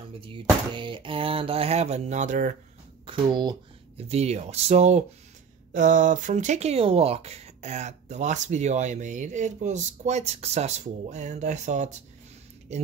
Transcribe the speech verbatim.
with you today, and I have another cool video. So uh, from taking a look at the last video I made, it was quite successful, and I thought